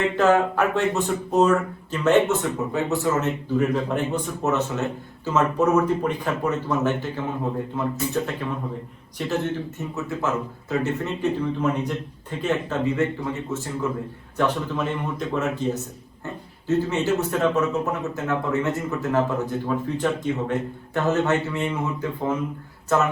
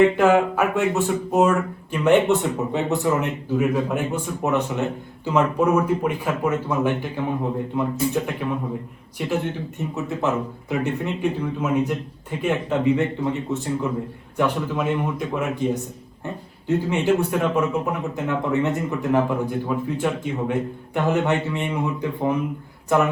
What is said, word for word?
একটা আর কয়েক বছর পর কিংবা এক বছর পর, কয়েক বছর অনেক দূরের ব্যাপার, এক বছর পর আসলে তোমার পরবর্তী পরীক্ষার পরে তোমার লাইফটা কেমন হবে, তোমার ফিউচারটা কেমন হবে, সেটা যদি তুমি থিঙ্ক করতে পারো তাহলে ডেফিনেটলি তুমি তোমার নিজের থেকে একটা বিবেক তোমাকে কোশ্চেন করবে যে আসলে তোমার এই মুহূর্তে করার কি আছে। হ্যাঁ, যদি তুমি এটা বুঝতে না পারো, কল্পনা করতে না পারো, ইমাজিন করতে না পারো যে তোমার ফিউচার কি হবে, তাহলে ভাই তুমি এই মুহূর্তে ফোন চালানো